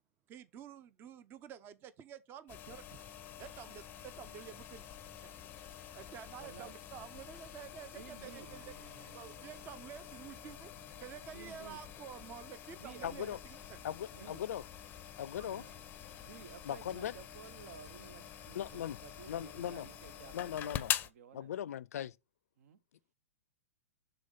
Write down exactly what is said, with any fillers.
ki du du du ga nga ja chinge chol ma chur e tom de e tom de le bukin e cha na e tom tom ne de de de de de ye tom le du chu ke le ka ye ra ko mo le ki tom ông có đâu ông có ông có đâu ông có đâu bà con biết no no no no no no no no ông có đâu man kai